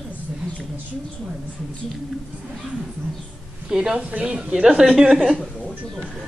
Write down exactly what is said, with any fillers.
Quiero salir, quiero salir.